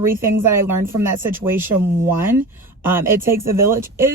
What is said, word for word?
Three things that I learned from that situation. One, um, it takes a village. It